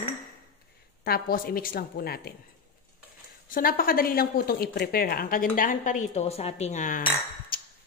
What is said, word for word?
Tapos, i-mix lang po natin. So, napakadali lang po itong i-prepare. Ha? Ang kagandahan pa rito sa ating uh,